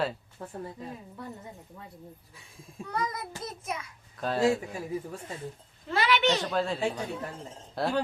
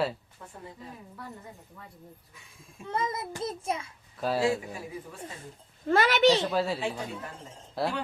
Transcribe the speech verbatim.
पसंत नाही काय भांडण झालं की माझी मला दीचा काय खाली दीचा बस खाली मला बी कशा पाय झाली